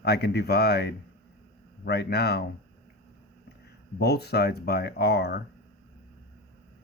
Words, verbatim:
I can divide right now both sides by r,